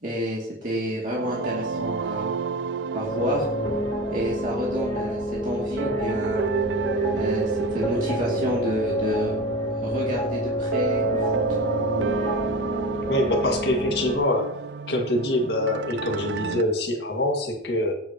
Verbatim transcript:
et c'était vraiment intéressant à à voir et ça redonne, heu, cette envie ou bien, heu, cette motivation de de regarder de près le foot. Oui, bah, parce qu'effectivement, heu, comme tu as dit, bah et comme je le disais aussi avant, c'est que